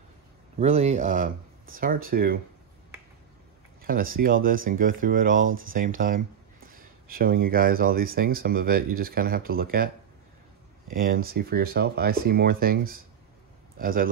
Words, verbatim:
really, uh, it's hard to kind of see all this and go through it all at the same time, showing you guys all these things. Some of it you just kind of have to look at and see for yourself. I see more things as I look